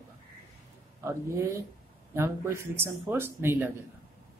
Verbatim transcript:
होगा और ये यहाँ पे कोई फ्रिक्शन फोर्स नहीं लगेगा।